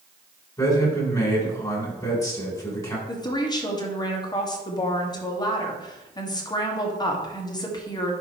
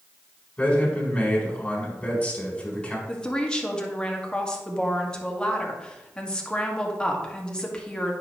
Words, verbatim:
Bed had been made on a bedstead for the captain. The three children ran across the barn to a ladder and scrambled up and disappeared